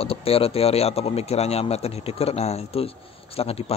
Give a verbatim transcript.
untuk teori-teori atau pemikirannya Martin Heidegger, nah itu silakan dibahas.